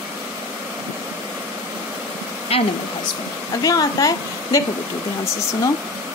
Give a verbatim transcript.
Animal husbandry. अगला आता है, देखो बेटो ध्यान से सुनो,